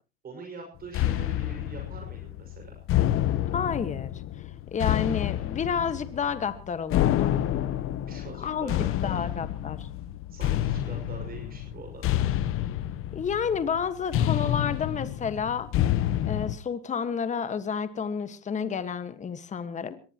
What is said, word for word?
Onun yaptığı şeyleri birebir yapar mıydın mesela? Hayır. Yani birazcık daha gaddar olurdum. Birazcık daha Azıcık daha gaddar. gaddar. Sanki hiç gaddar değilmiş gibi olan. Yani bazı konularda mesela e, sultanlara, özellikle onun üstüne gelen insanlara